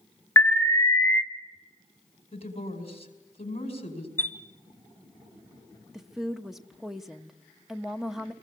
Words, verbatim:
The divorce, the merciless. The food was poisoned, and while Mohammed